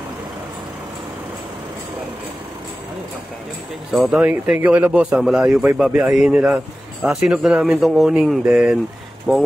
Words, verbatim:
So thank you kay Boss ha, malayo pa ibabiyahin nila. Uh, sinop na namin tong owning, then